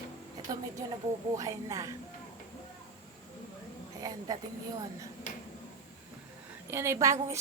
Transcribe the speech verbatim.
Ito medyo nabubuhay na. Ayan, dating yun. Yan ay bagong